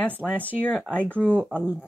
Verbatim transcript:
Last year, I grew a